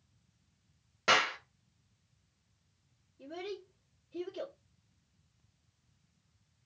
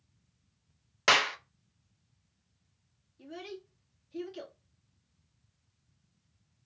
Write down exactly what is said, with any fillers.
You ready? Here we go.